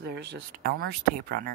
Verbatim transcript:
There's just Elmer's tape runner.